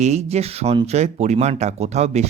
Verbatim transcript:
এই যে সঞ্চয়ের পরিমাণটা কোথাও বেশি